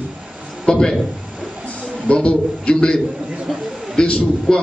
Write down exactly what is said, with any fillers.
Copain, Bambo, Djumblé, Dessous, quoi?